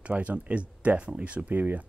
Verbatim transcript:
Triton is definitely superior.